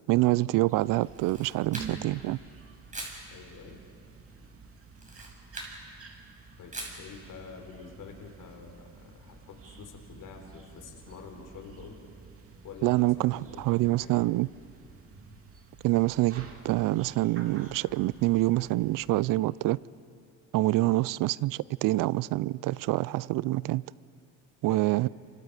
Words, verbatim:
منه لازم تجاوب بعدها ب- مش عارف بساعتين، فاهم؟ ايوه ايوه. طيب انت بالنسبة لك انت هتحط فلوسك كلها في في استثمار المشروع اللي انت قلته، لا، ولا انا ممكن مثلا احط حوالي مثلا، ممكن مثلا اجيب آه، مثلا بش... اتنين مليون مثلا شقق زي ما قلت لك، او مليون ونص مثلا شقتين، او مثلا تلات شقق على حسب المكان. و...